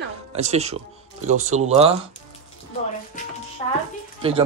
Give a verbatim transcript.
Não. Mas fechou. Vou pegar o celular. Bora. A chave. Pegar